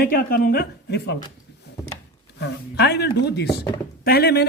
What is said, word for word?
मैं क्या करूँगा, रिफर। हाँ, आई विल डू दिस। पहले मैंने